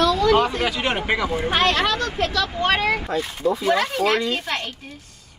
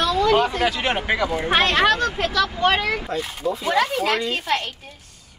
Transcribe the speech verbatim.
Oh, what oh I forgot you're doing a pickup order. Hi, I have a pickup order. Like, both of you. Would I be forty? Nasty if I ate this?